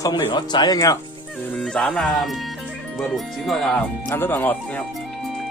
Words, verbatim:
Không để nó cháy anh em, thì mình rán là vừa đủ chín rồi là ăn rất là ngọt anh em.